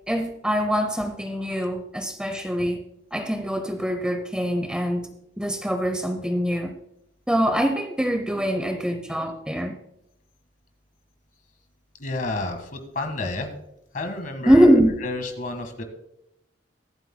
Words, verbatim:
If I want something new, especially, I can go to Burger King and discover something new. So I think they're doing a good job there. Yeah, Food Panda, yeah. I remember Mm. there's one of the